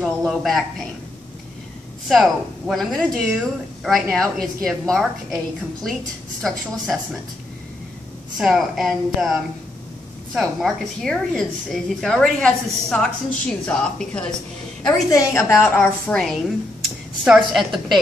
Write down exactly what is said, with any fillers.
low back pain. So what I'm going to do right now is give Mark a complete structural assessment. So, and um, so Mark is here. His, he's already has his socks and shoes off because everything about our frame starts at the base.